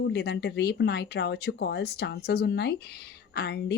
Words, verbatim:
లేదంటే రేపు నైట్ రావచ్చు కాల్స్ ఛాన్సెస్ ఉన్నాయి. అండ్